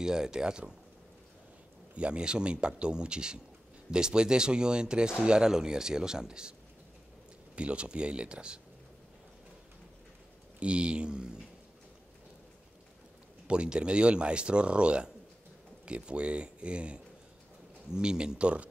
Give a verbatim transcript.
de teatro. Y a mí eso me impactó muchísimo. Después de eso yo entré a estudiar a la Universidad de los Andes, filosofía y letras. Y por intermedio del maestro Roda, que fue eh, mi mentor